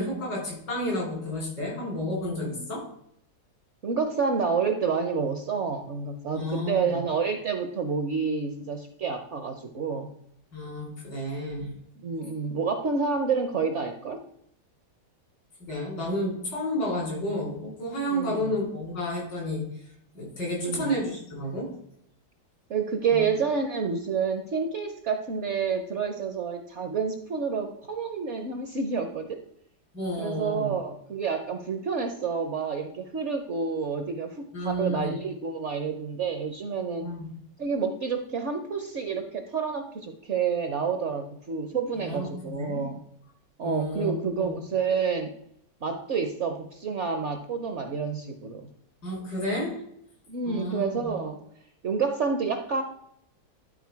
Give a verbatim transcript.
효과가 직방이 나고 그러시대. 한번 먹어본 적 있어? 윤곽산 나 어릴 때 많이 먹었어. 윤곽산. 그때 나는 아, 어릴 때부터 목이 진짜 쉽게 아파가지고. 아, 그래. 음, 음. 목 아픈 사람들은 거의 다 알걸? 그게 나는 처음 봐가지고 어, 그 하얀 음, 가루는 뭔가 했더니 되게 추천해 음. 주시더라고. 그- 그게 음. 예전에는 무슨 틴 케이스 같은 데 들어있어서 작은 스푼으로 퍼먹는 형식이었거든? 어, 어, 그래서 그게 약간 불편했어. 막 이렇게 흐르고 어디가 훅 가루 음, 날리고 막 이랬는데 요즘에는 음. 되게 먹기 좋게 한 포씩 이렇게 털어넣기 좋게 나오더라고. 그 아, 그래? 소분해가지고. 어, 그리고 어, 그거 무슨 맛도 있어. 복숭아 맛, 포도 맛 이런 식으로. 아, 그래? 음, 어, 그래서 용각산도 약간